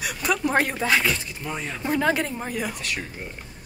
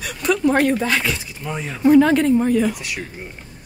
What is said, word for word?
Put Mario back. Let's get Mario. We're not getting Mario. That's true.